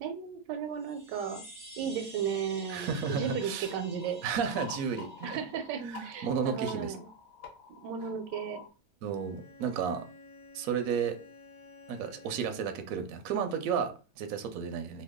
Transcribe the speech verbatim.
えー、それはなんかいいですね。ジブリって感じで。ジブリ。もののけ姫です。もののけ。そう、なんか、それで、なんかお知らせだけ来るみたいな。熊の時は絶対外出ないでね。